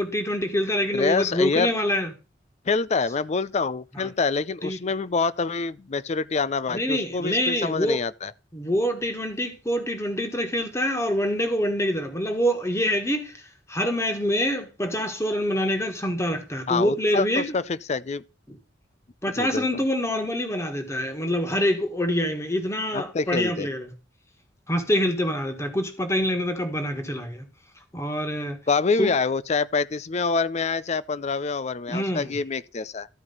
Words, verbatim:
T twenty खेलता है लेकिन वो यार रोकने वाला है। खेलता है, मैं बोलता हूँ खेलता है, लेकिन उसमें भी बहुत अभी मैच्योरिटी आना बाकी, उसको भी स्पिन समझ नहीं आता है। वो टी ट्वेंटी को टी ट्वेंटी की तरह खेलता है और वनडे को वनडे की तरह, मतलब वो ये है कि हर मैच में पचास सौ रन बनाने का क्षमता रखता है। तो वो प्लेयर भी उसका फिक्स है कि पचास रन तो वो नॉर्मली बना देता है, मतलब हर एक ओडीआई में। इतना बढ़िया प्लेयर है, हंसते खेलते बना देता है, कुछ पता ही नहीं लगता कब बना के चला गया। और तो अभी भी आए वो, चाहे पैंतीसवें ओवर में आए चाहे पंद्रहवें ओवर में आए, उसका गेम एक जैसा है।